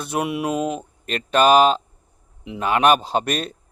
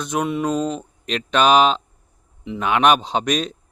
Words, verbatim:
জন্য এটা নানাভাবে